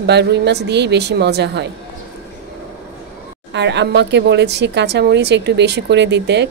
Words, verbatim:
বা রুই মাছ দিয়েই বেশি মজা হয়। আর আম্মাকে বলেছি কাঁচামরিচ একটু বেশি করে দিতে,